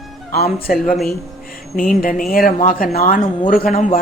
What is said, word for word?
ஆம் செல்வமே, நீண்ட நேரமாக நானும் முருகனும்